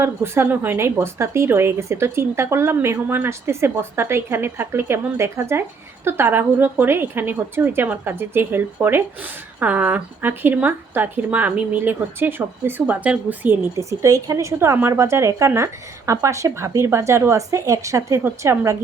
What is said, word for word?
আর গুছানো হয় নাই, বস্তাতেই রয়ে গেছে। তো চিন্তা করলাম মেহমান আসতেছে, বস্তাটা এখানে থাকলে কেমন দেখা যায়। তো তাড়াহুড়ো করে এখানে হচ্ছে ওই যে আমার কাজে যে হেল্প করে আখির মা, তো আখির মা আমি মিলে হচ্ছে সব কিছু বাজার গুছিয়ে নিতেছি। তো এখানে শুধু আমার বাজার একা না, পাশে ভাবির বাজারও আছে, একসাথে হচ্ছে আমরা